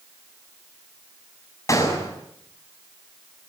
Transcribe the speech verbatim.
(no speech)